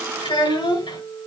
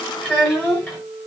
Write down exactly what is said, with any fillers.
Hello